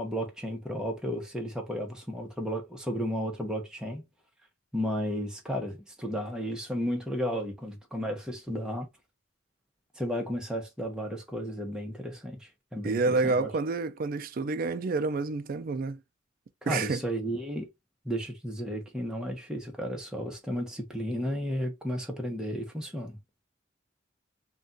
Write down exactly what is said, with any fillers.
blockchain própria ou se ele se apoiava sobre uma outra, blo- sobre uma outra blockchain. Mas, cara, estudar isso é muito legal. E quando tu começa a estudar, você vai começar a estudar várias coisas. É bem interessante. É E bem é interessante, eu legal acho. quando, quando estuda e ganha dinheiro ao mesmo tempo, né? Cara, isso aí, deixa eu te dizer que não é difícil, cara. É só você ter uma disciplina e começa a aprender e funciona.